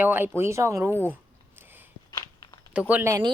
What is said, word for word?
เอาไอ้ปุ๋ยร่องรูทุกคนแหละนี้